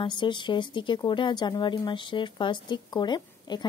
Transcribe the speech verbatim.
মাসের শেষ দিকে করে আর জানুয়ারি মাসের ফার্স্ট দিক করে এখানে